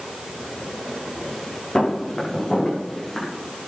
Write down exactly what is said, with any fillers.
(no speech)